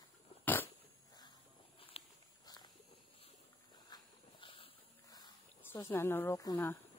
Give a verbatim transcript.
Sus, nanurok na.